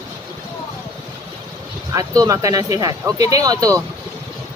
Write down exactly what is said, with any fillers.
Atur makanan sihat. Okey, tengok tu.